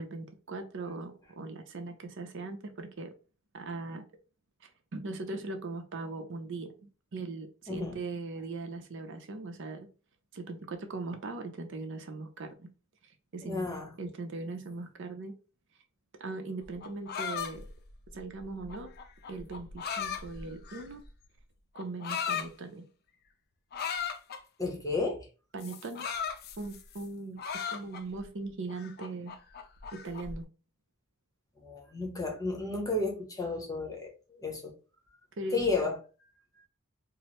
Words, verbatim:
el veinticuatro o la cena que se hace antes, porque uh, nosotros solo comemos pavo un día y el siguiente uh-huh. día de la celebración, o sea, si el veinticuatro comemos pavo, el treinta y uno hacemos carne. Es decir, yeah. el treinta y uno hacemos carne, uh, independientemente salgamos o no, el veinticinco y el uno comemos panettone. ¿El qué? Panettone. Un, un, es como un muffin gigante italiano. Oh, nunca, n- nunca había escuchado sobre eso. Pero ¿Qué lleva?